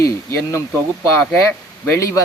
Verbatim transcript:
என்னும் தொகுப்பாக வெளிவந்த